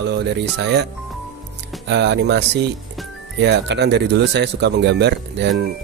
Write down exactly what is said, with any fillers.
Kalau dari saya uh, animasi ya karena dari dulu saya suka menggambar dan